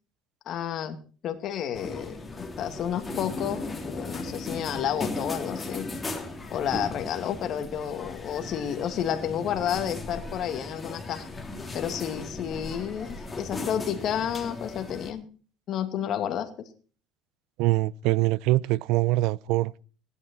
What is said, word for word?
Ah, creo que hace unos pocos, no sé si mi mamá la botó o algo así, o la regaló, pero yo, o si, o si la tengo guardada de estar por ahí en alguna caja. Pero sí, sí, esa flautica, pues la tenía. No, tú no la guardaste. Mm, pues mira que lo tuve como guardado por,